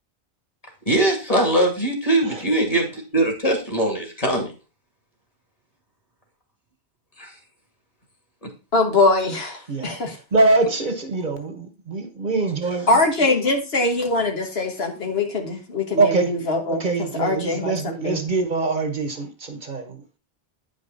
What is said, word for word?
Yes, I love you too, but you ain't give as good a testimony as Connie. Oh boy. Yeah. No, it's it's you know we we enjoy. R J did say he wanted to say something. We could we could maybe Okay. move over Okay. because R J Let's has let's, something. let's give uh, R J some some time.